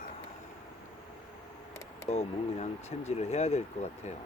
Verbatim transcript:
뭐 그냥 챔질을 해야 될 것 같아요.